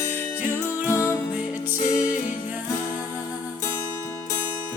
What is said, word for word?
(no speech)